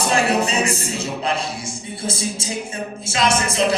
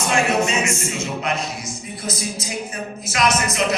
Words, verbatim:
Because you take them.